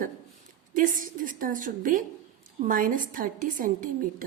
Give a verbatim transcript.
This distance should be minus thirty centimeter.